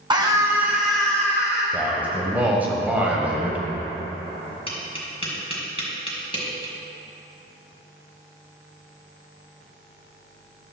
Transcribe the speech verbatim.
That if the laws are violated,